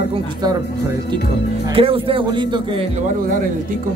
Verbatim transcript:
conquistar para el Tico. ¿Cree usted, Julito, que lo va a lograr el Tico?